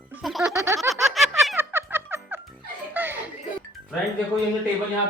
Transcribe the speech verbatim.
friend देखो ये table यहाँ